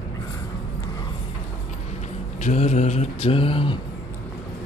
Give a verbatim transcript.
Da, da, da, da.